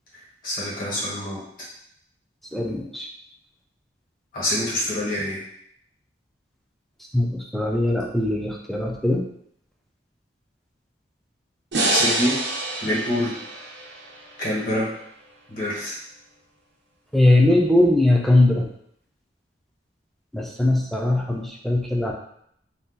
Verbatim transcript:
اسألك انا سؤال موت. اسألني ماشي. عاصمة استراليا ايه؟ أستراليا، لا قول لي اختيارات كده. سيدني، ميلبورن، كامبرا، بيرث. إيه، ميلبورن يا كامبرا، بس أنا الصراحة مش فاكر.